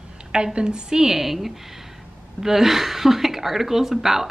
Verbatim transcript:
I've been seeing the like articles about